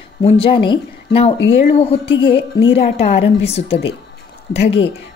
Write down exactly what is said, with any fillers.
ಮುಂಜಾನೆ ನಾವು ಏಳುವ ಹೊತ್ತಿಗೆ ನೀರಾಟ ಆರಂಭಿಸುತ್ತದೆ. ಧಗೆ